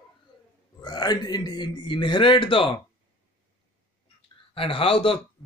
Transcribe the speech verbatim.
and in, in, inherit the and how the